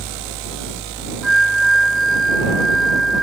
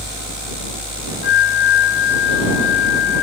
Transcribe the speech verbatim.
(no speech)